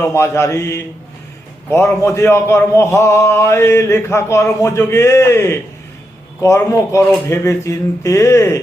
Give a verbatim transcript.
মাঝারি কর্ম যে অকর্ম হয় লেখা কর্মযোগে কর্ম করো ভেবে চিনতে